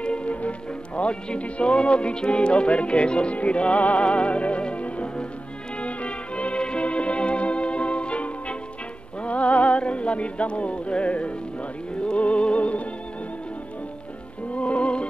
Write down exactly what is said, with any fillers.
Oggi ti sono vicino perché sospirare. Parlami d'amore, Mario. Tu